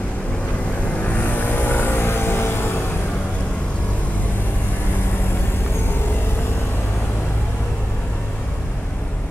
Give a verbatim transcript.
(no speech)